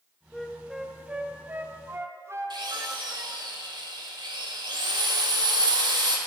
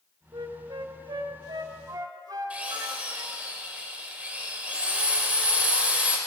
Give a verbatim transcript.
(no speech)